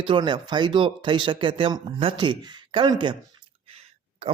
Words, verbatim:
મિત્રોને ફાયદો થઈ શકે તેમ નથી, કારણ કે